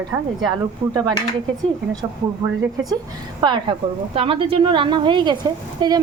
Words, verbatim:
পরাঠা, এই যে আলুর পুরটা বানিয়ে রেখেছি, এখানে সব পুর ভরে রেখেছি, পরাঠা করব। তো আমাদের জন্য রান্না হয়েই গেছে। এই যে